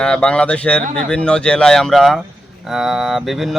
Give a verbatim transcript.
বাংলাদেশের বিভিন্ন জেলায় আমরা বিভিন্ন